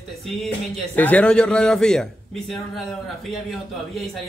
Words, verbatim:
Este, sí, me enyesaron. ¿Te hicieron yo radiografía? Me hicieron radiografía, viejo, todavía y salí